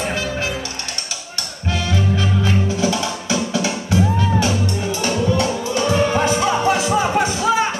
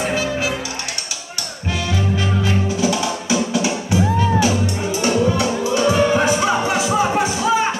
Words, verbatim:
Пошла, пошла, пошла!